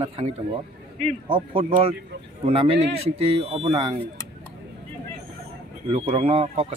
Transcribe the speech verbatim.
थाङै दङ अ football tournament नि बिसिंथि अबनां लुकरंनो कक